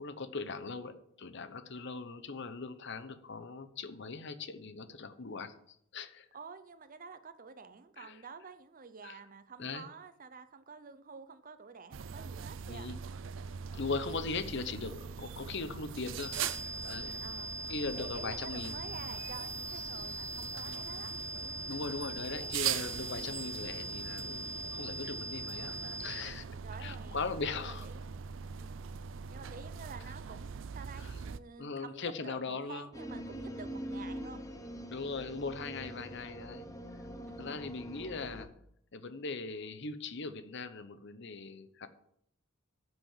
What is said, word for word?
Đúng là có tuổi Đảng lâu đấy, tuổi Đảng các thứ lâu, nói chung là lương tháng được có triệu mấy, hai triệu thì nói thật là không đủ ăn. Ôi, nhưng mà cái đó là có tuổi Đảng, còn đối với những người già mà không Đấy. có, sao ta, không có lương hưu, không có tuổi Đảng, không có gì hết Ừm. nha. Đúng rồi, không có gì hết, chỉ là chỉ được có có khi là không được tiền cơ. Đấy, Ờ, khi là được, thì ờ, thì vài cái trăm luật nghìn. mới ra là cho những cái người mà không có cái đó đó. Đúng rồi, đúng rồi, đấy, đấy, thì là được vài trăm nghìn lẻ thì là cũng không giải quyết được vấn đề mấy đâu. Rõ ràng Quá là nghèo. nhưng mà, kiểu, giống như là, nó cũng, sao ta, ừm, Ừm, không thêm giúp phần được nào đó, một đúng tháng không? nhưng mà cũng giúp được một ngày, phải hông? Đúng rồi, một hai ngày, vài ngày đấy. Thật ra thì mình nghĩ là cái vấn đề hưu trí ở Việt Nam là một vấn đề khá